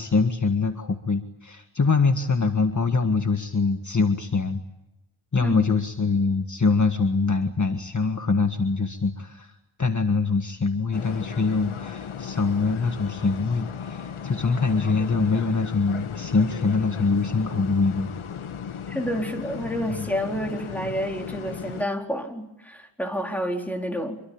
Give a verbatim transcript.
咸甜的口味。就外面吃的奶黄包，要么就是只有甜，要么就是只有那种奶奶香和那种就是淡淡的那种咸味，但是却又少了那种甜味，就总感觉就没有那种咸甜的那种流心口的味道。是的，是的，它这个咸味儿就是来源于这个咸蛋黄，然后还有一些那种